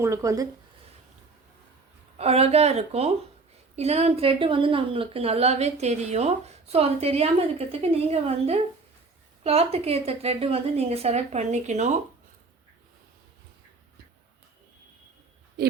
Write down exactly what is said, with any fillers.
உங்களுக்கு வந்து அழகாக இருக்கும். இல்லைனா த்ரெட்டு வந்து நம்மளுக்கு நல்லாவே தெரியும். ஸோ அது தெரியாமல் இருக்கிறதுக்கு நீங்கள் வந்து கிளாத்துக்கு ஏற்ற த்ரெட்டு வந்து நீங்கள் செலக்ட் பண்ணிக்கணும்.